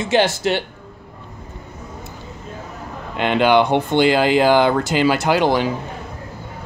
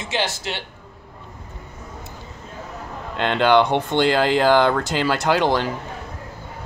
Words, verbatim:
You guessed it. And uh, hopefully I uh, retain my title and